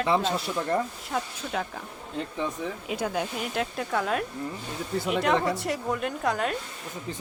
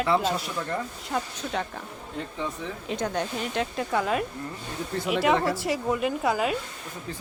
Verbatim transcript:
দাম সাতশো টাকা সাতশো টাকা একটা আছে এটা দেখেন এটা একটা কালার এটা হচ্ছে গোল্ডেন কালার